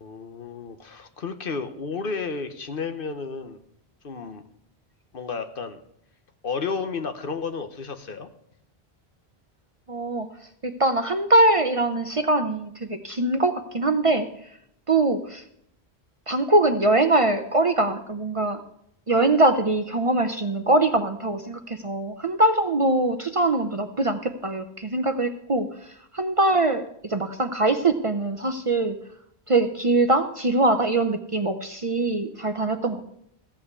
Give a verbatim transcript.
오, 그렇게 오래 지내면은 좀 뭔가 약간 어려움이나 그런 거는 없으셨어요? 어, 일단은 한 달이라는 시간이 되게 긴 것 같긴 한데, 또 방콕은 여행할 거리가, 그러니까 뭔가 여행자들이 경험할 수 있는 거리가 많다고 생각해서 한 달 정도 투자하는 것도 나쁘지 않겠다, 이렇게 생각을 했고, 한 달 이제 막상 가 있을 때는 사실 되게 길다, 지루하다, 이런 느낌 없이 잘 다녔던 것 같아요.